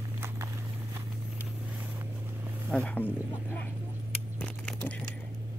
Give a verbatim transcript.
Alhamdulillah.